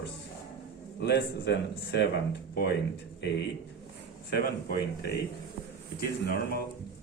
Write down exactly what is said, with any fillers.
less than seven point eight, seven point eight, it is normal.